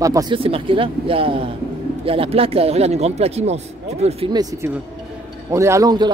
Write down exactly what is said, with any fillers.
Bah, parce que c'est marqué là. Il y a, il y a la plaque, là. Regarde, une grande plaque immense. Ah tu ouais. peux le filmer si tu veux. On est à l'angle de la